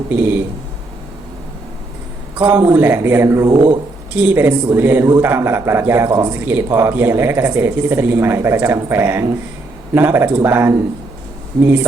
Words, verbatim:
ปีข้อมูลแหล่งเรียนรู้ที่เป็นศูนย์เรียนรู้ตามหลักปรัชญาของเศรษฐกิจพอเพียงและเกษตรทฤษฎีใหม่ประจำแขวงณปัจจุบันมี